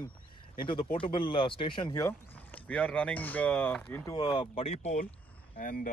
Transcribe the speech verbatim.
into the portable uh, station here. We are running uh, into a buddy pole and uh,